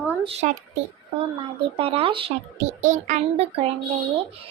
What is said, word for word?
ஓம் சக்தி. ஓம் அதிபரா சக்தி. என் அன்பு குழந்தையே,